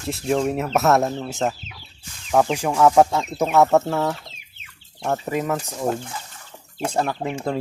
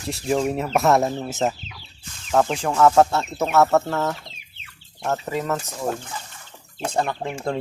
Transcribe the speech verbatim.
Cheese Joey niya ang pangalan ng isa. Tapos yung apat, itong apat na uh, three months old is anak din ito ni